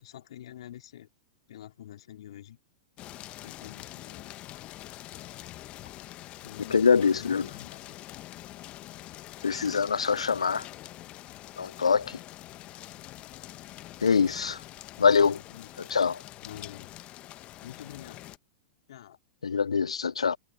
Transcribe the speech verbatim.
Eu só queria agradecer pela conversa de hoje. Eu que agradeço, viu? Precisando é só chamar. Dá um toque. E é isso. Valeu. Tchau, tchau. Muito obrigado. Tchau. Eu agradeço. Tchau, tchau.